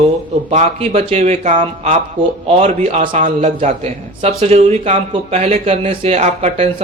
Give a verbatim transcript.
तो बाकी बचे हुए काम आपको और भी आसान लग जाते हैं। सबसे जरूरी काम को पहले करने से आपका टेंशन